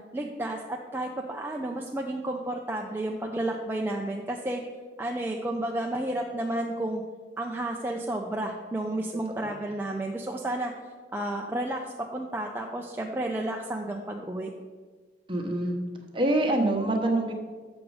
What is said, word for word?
ligtas at kahit papaano mas maging komportable yung paglalakbay namin. Kasi ano eh, kumbaga mahirap naman kung ang hassle sobra nung mismong travel namin. Gusto ko sana uh, relax papunta, tapos syempre relax hanggang pag-uwi. Mm. Eh ano, matanong